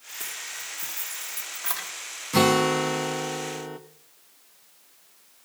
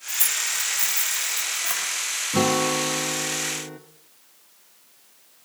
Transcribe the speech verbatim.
(no speech)